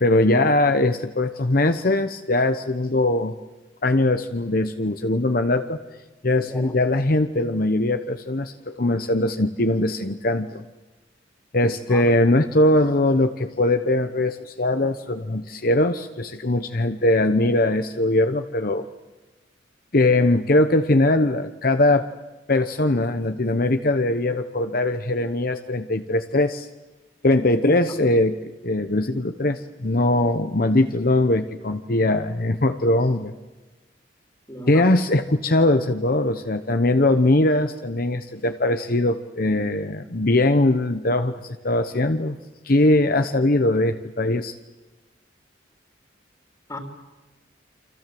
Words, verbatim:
Pero ya este, por estos meses, ya el segundo año de su, de su segundo mandato, ya, es, ya la gente, la mayoría de personas, está comenzando a sentir un desencanto. Este, no es todo lo que puede ver en redes sociales o en los noticieros. Yo sé que mucha gente admira a este gobierno, pero eh, creo que al final cada persona en Latinoamérica debería recordar el Jeremías treinta y tres, tres. treinta y tres, eh, eh, versículo tres. No, maldito el hombre que confía en otro hombre. ¿Qué has escuchado del Salvador? O sea, ¿también lo admiras? ¿También este, te ha parecido eh, bien el trabajo que se estaba haciendo? ¿Qué has sabido de este país? Ah,